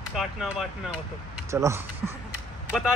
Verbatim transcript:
काटना वाटना हो तो चलो बता